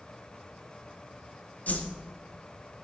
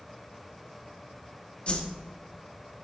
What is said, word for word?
(no speech)